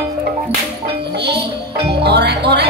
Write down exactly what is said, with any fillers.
Ini diorek-orek.